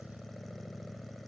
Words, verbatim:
(no speech)